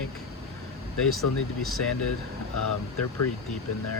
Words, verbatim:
They still need to be sanded. Um, they're pretty deep in there.